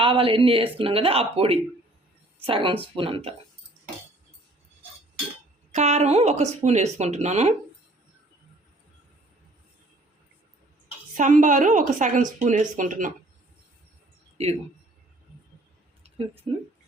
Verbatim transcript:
ఆవాలు ఎన్ని వేసుకున్నాం కదా ఆ పొడి సగం స్పూన్ అంతా, కారం ఒక స్పూన్ వేసుకుంటున్నాను, సాంబారు ఒక సగం స్పూన్ వేసుకుంటున్నాం, ఇదిగో